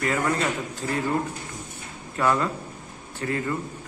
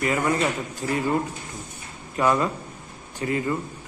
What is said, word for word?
pair बन गया तो थ्री रूट टू क्या होगा, थ्री रूट